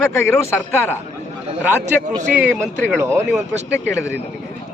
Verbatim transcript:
ಬೇಕಾಗಿರೋ ಸರ್ಕಾರ, ರಾಜ್ಯ ಕೃಷಿ ಮಂತ್ರಿಗಳು ನೀವೊಂದು ಪ್ರಶ್ನೆ ಕೇಳಿದ್ರಿ ನನಗೆ.